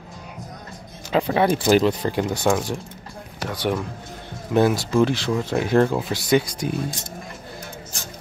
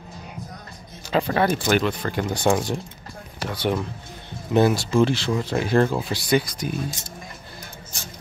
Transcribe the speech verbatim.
I forgot he played with freaking the Suns. Got some men's booty shorts right here, going for sixty.